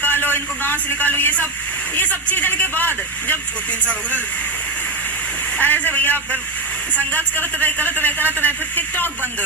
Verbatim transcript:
निकालो, इनको गाँव से निकालो, ये सब ये सब चीजों के बाद जब उसको तीन साल हो गए ऐसे भैया फिर संघर्ष करते रहे करते रहे करते रहे फिर टिकटॉक बंद